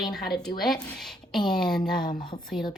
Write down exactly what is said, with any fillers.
how to do it, and um, hopefully it'll